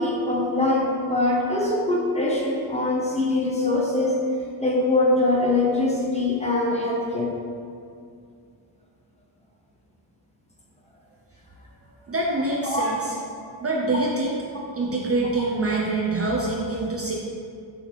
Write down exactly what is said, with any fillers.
of life, but also put pressure on city resources like water, electricity, and healthcare. That makes sense. But do you think integrating migrant housing into